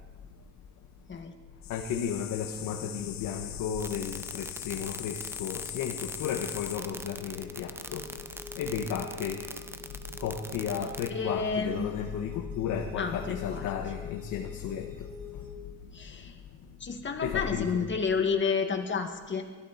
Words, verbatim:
Okay. Anche lì una bella sfumata di vino bianco del prezzemolo fresco, sia in cottura che poi dopo usarmi nel piatto, e dei batte cotti a tre quarti e... del loro tempo di cottura e poi ah, fatti saltare insieme al sughetto. Ci stanno e bene secondo te le olive taggiasche?